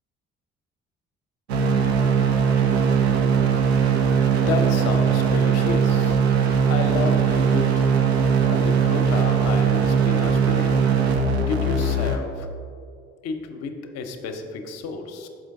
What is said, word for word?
That sounds delicious. I love ricotta and spinach pudding. Did you serve it with a specific sauce?